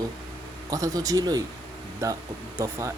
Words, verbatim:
কথা তো ছিলই, দফা